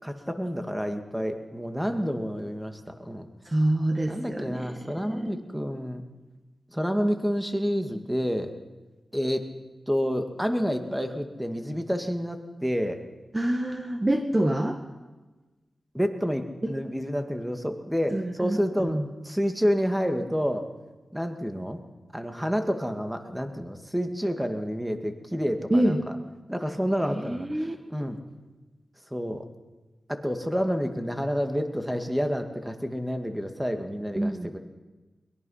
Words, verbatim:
買った本だからいっぱい、もう何度も読みました。うん。そうでなんだっけすよな、空豆ね。くん、空豆くんシリーズで、えーっと、雨がいっぱい降って水浸しになって、ああ、ベッドがベッドもいベッ水になってるけど、そ、で、ドが、そうするうん。と、水中に入ると、なんていうのあの、花とかが、ま、なんていうの水中花のように見えて、綺麗とか、なんか、ええ。なんかそんなのあったのかな。うん。そう。あと、空豆くんなかなかベッド最初嫌だって貸してくれないんだけど、最後みんなでうん。貸してくれ